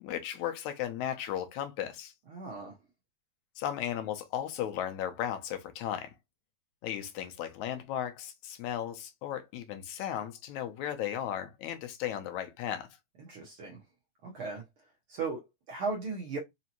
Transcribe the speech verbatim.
which works like a natural compass. Ah, Some animals also learn their routes over time. They use things like landmarks, smells, or even sounds to know where they are and to stay on the right path. interesting. Okay. So, how do